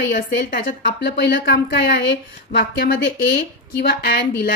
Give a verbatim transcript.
काही असेल त्याच्यात आपलं पहिलं काम काय आहे, वाक्यामध्ये ए किंवा ॲन दिला